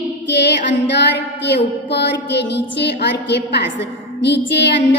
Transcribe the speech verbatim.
के अंदर, के ऊपर, के नीचे और के पास। नीचे, अंदर